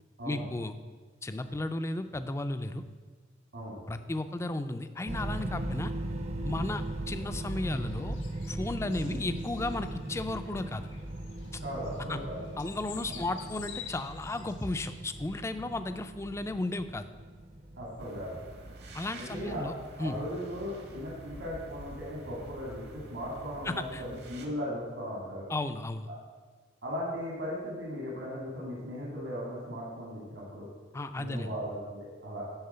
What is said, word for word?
మీకు అవును. చిన్న పిల్లాడు లేదు, పెద్దవాళ్ళు లేరు. అవును. ప్రతి ఒక్కళ్ళ దగ్గర ఉంటుంది. అయినా అలా అని కాకపోయినా, మన చిన్న సమయాలలో ఫోన్‌లనేవి ఎక్కువగా మనకిచ్చేవారు కూడా కాదు. కాదు. అస్సలు కాదు. అందులోనూ స్మార్ట్ ఫోన్ అంటే చాలా గొప్ప విషయం. స్కూల్ టైమ్‌లో మన దగ్గర ఫోన్‌లనేవి ఉండేవి కాదు. అస్సలు కాదు. అలాంటి అయితే ఆ సమయంలో ఆ హ్మ్. రోజుల్లో చిన్న కీప్యాడ్ ఫోన్ ఉంటేనే గొప్పగా చూసి స్మార్ట్ ఫోన్ మాత్రం పెద్ద దిగుల్లా చూస్తా ఉంటారు. అవును. అవును. అ అలాంటి పరిస్థితి మీరెప్పుడైనా చూసారా? మీ స్నేహితులు ఎవరైనా స్మార్ట్ ఫోన్ తెచ్చినప్పుడు ఆ! మీ అదేనండి. వాళ్ళ నుండి అలా?